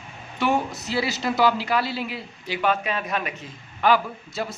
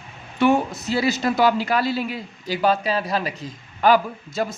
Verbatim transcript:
तो shear strength तो आप निकाल ही लेंगे। एक बात का यहाँ ध्यान रखिए, अब जब